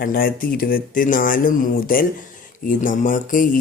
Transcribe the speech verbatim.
രണ്ടായിരത്തി ഇരുപത്തി നാല് മുതൽ ഈ നമ്മൾക്ക്